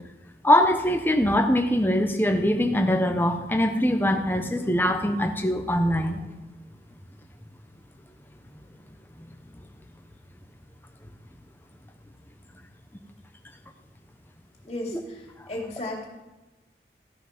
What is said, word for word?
Honestly, if you're not making reels, you're living under a rock and everyone else is laughing at you online. Yes, exactly.